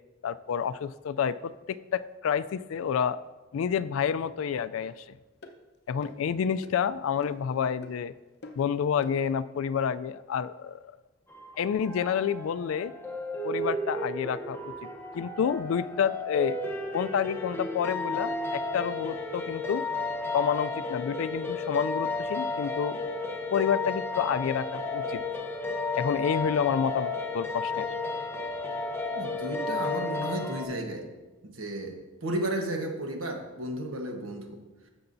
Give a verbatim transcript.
তারপর অসুস্থতায়, প্রত্যেকটা ক্রাইসিসে ওরা নিজের ভাইয়ের মতোই আগায় আসে। এখন এই জিনিসটা আমার ভাবায় যে বন্ধু আগে না পরিবার আগে। আর এমনি জেনারেলি বললে পরিবারটা আগে রাখা উচিত, কিন্তু দুইটা কোনটা আগে কোনটা পরে বললা একটার গুরুত্ব কিন্তু কমানো উচিত না, দুইটাই কিন্তু সমান গুরুত্বশীল, কিন্তু পরিবারটাকে একটু আগে রাখা উচিত। এখন এই হইল আমার মতামত তোর প্রশ্নের। দুইটা আমার মনে হয় দুই জায়গায়, যে পরিবারের জায়গায় পরিবার, বন্ধুর বেলায় বন্ধু।